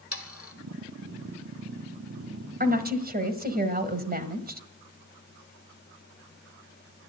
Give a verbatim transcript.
Are not you curious to hear how it was managed?